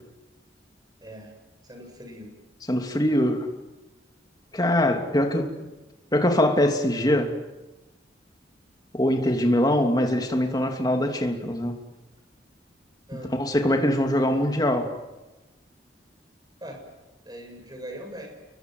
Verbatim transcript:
É, sendo frio. Sendo frio. Cara, pior que eu, pior que eu falo P S G ou Inter de Milão, mas eles também estão na final da Champions, né? Então não sei como é que eles vão jogar o Mundial. Ah, daí jogariam bem.